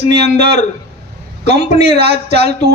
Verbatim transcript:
ની અંદર કંપની રાજ ચાલતું